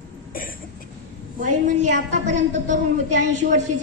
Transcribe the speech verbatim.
वय म्हणली आतापर्यंत तरुण होते, ऐंशी वर्षाचे